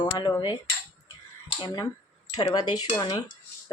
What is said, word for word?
હાલો હવે એમને ઠરવા દઈશું અને